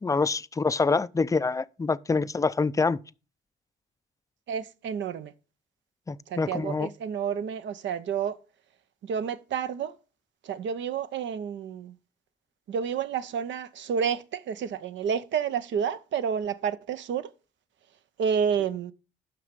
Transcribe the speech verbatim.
no lo, tú lo sabrás, de que va, tiene que ser bastante amplio. Es enorme. Santiago como... es enorme. O sea, yo, yo me tardo, o sea, yo vivo en, yo vivo en la zona sureste, es decir, en el este de la ciudad, pero en la parte sur. Eh,